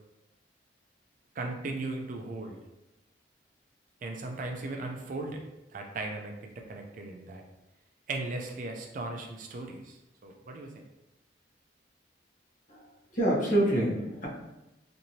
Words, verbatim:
continuing to hold and sometimes even unfolded that dynamic, interconnected in that endlessly astonishing stories. So, what do you think? Yeah, absolutely.